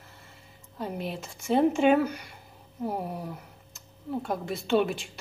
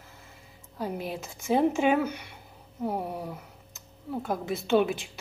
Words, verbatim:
имеет в центре, ну, как бы столбичек